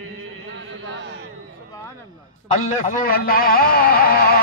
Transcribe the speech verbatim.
अल्लाह